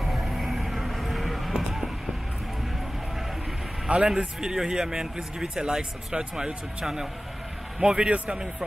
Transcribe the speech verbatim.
I'll end this video here, man. Please give it a like, subscribe to my YouTube channel. More videos coming from